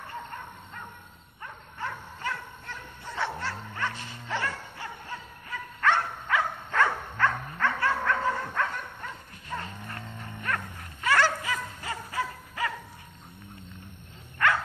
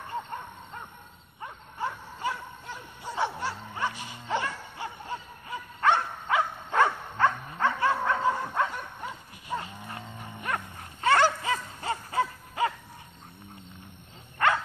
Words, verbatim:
(no speech)